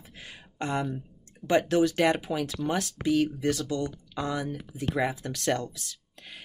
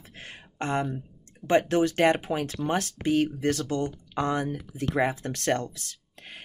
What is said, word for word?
Um, but those data points must be visible on the graph themselves.